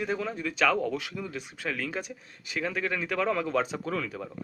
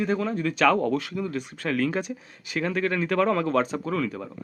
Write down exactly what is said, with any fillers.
থেকো না, যদি চাও অবশ্যই কিন্তু ডিসক্রিপশনে লিঙ্ক আছে, সেখান থেকে এটা নিতে পারো, আমাকে হোয়াটসঅ্যাপ করেও নিতে পারো।